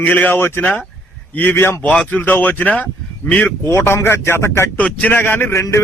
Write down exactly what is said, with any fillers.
single గా వచ్చినా EVM బాక్సులతో వచ్చినా మీరు కూటమిగా జత కట్టి వచ్చినా గానీ రెండు